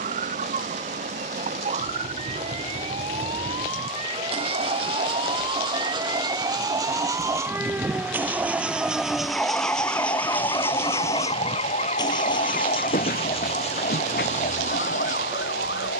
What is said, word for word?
(no speech)